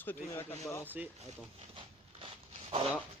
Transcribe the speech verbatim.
Retourner la table balancée. Attends. Voilà.